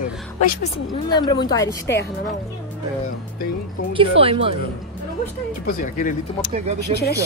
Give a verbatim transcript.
Mas, tipo assim, não lembra muito a área externa, não? É, tem um tom que de... Que foi, mano? Eu não gostei. Tipo assim, aquele ali tem uma pegada de...